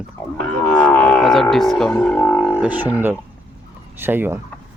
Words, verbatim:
এক হাজার ডিসকাউন্ট, বেশ সুন্দর শাহিওয়াল।